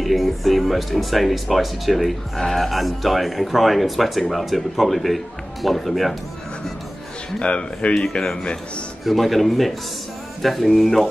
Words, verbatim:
Eating the most insanely spicy chili uh, and dying and crying and sweating about it would probably be one of them, yeah. Um, who are you going to miss? Who am I going to miss? Definitely not